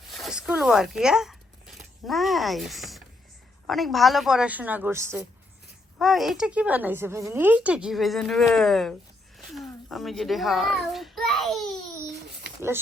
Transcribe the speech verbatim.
School work, ইয়া nice, অনেক ভালো পড়াশোনা করছে। হ্যাঁ, এইটা কি বানাইছে ভাইজান? এইটা কি ভাইজান? আমি যদি হয়